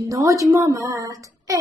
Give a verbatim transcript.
Nagymamát